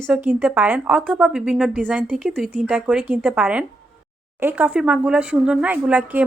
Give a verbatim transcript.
পিসও কিনতে পারেন অথবা বিভিন্ন ডিজাইন থেকে দুই তিনটা করে কিনতে পারেন। এই কফি মাগগুলো সুন্দর না? এগুলাকে